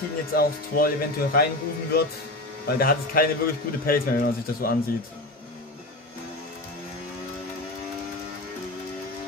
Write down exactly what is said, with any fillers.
jetzt auch Troll eventuell reinrufen wird, weil der hat jetzt keine wirklich gute Pace mehr, wenn man sich das so ansieht.